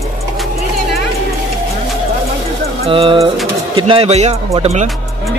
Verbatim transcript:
कितना है भैया वाटरमेलन?